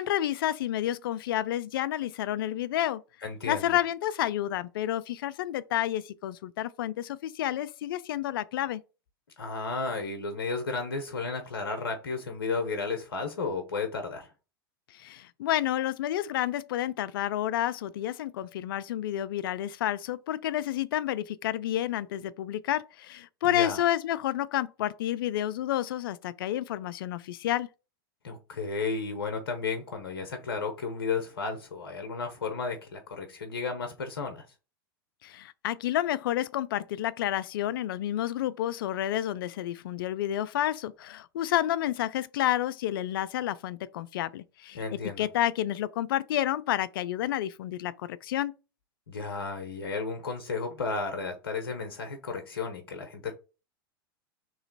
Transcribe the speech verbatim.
Revisa si medios confiables ya analizaron el video. Las Entiendo. herramientas ayudan, pero fijarse en detalles y consultar fuentes oficiales sigue siendo la clave. Ah, ¿y los medios grandes suelen aclarar rápido si un video viral es falso o puede tardar? Bueno, los medios grandes pueden tardar horas o días en confirmar si un video viral es falso porque necesitan verificar bien antes de publicar. Por eso Ya. es mejor no compartir videos dudosos hasta que haya información oficial. Ok, y bueno, también cuando ya se aclaró que un video es falso, ¿hay alguna forma de que la corrección llegue a más personas? Aquí lo mejor es compartir la aclaración en los mismos grupos o redes donde se difundió el video falso, usando mensajes claros y el enlace a la fuente confiable. Entiendo. Etiqueta a quienes lo compartieron para que ayuden a difundir la corrección. Ya, ¿y hay algún consejo para redactar ese mensaje de corrección y que la gente